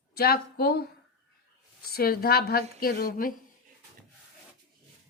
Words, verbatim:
जग को श्रद्धा भक्त के रूप में